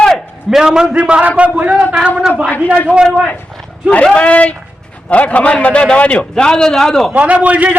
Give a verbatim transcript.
મેમનથી મારા કોઈ બોલ્યો તો તારા મને ભાગી ના જોવાય હોય શું ભાઈ હવે ખમાન મદદ દવા દો જા દો જા દો મને બોલજે